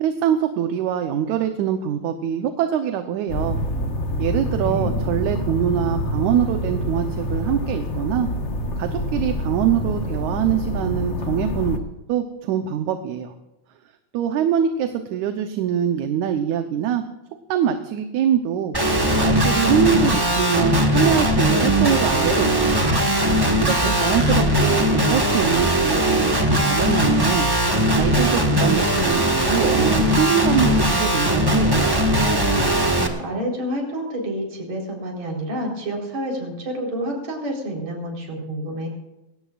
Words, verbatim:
일상 속 놀이와 연결해주는 방법이 효과적이라고 해요. 예를 들어 전래 동요나 방언으로 된 동화책을 함께 읽거나 가족끼리 방언으로 대화하는 시간을 정해보는 것도 좋은 방법이에요. 또 할머니께서 들려주시는 옛날 이야기나 속담 맞히기 게임도 아이들이 흥미를 느끼면 참여할 수 있는 활동으로 알려져 있어요. 이렇게 자연스럽게 접할 수 있는 기회를 마련하면 아이들도 부담 없이 흥미감을 느끼게 된다고 해요. 말해준 활동들이 집에서만이 아니라 지역 사회 전체로도 확장될 수 있는 건지 좀 궁금해.